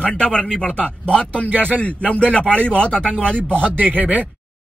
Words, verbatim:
घंटा फर्क नहीं पड़ता। बहुत तुम जैसे लौंडे लपाड़ी बहुत आतंकवादी बहुत देखे बे।